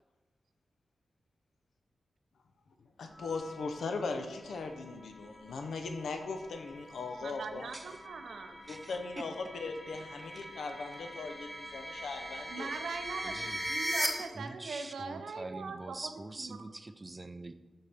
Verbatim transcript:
از پاسپورت رو برای چی کردین بیرون؟ من مگه نگفتم این آقا آقا گفتم این آقا به, به همه شهروندا تارگت میزنه شهرونده. من رای ندادم. این یارو پسر رضا تعیین پاسپورتی بود که تو زندگی